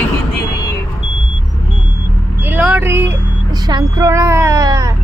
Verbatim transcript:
ಇಲ್ಲಿ ನೋಡ್ರಿ ಶಂಕರೋಣ